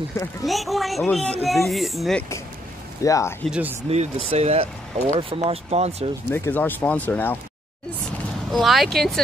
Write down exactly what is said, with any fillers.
Nick wanted to be in this. The Nick. Yeah, he just needed to say that. A word from our sponsors. Nick is our sponsor now. Like and subscribe.